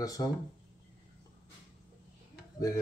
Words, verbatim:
Son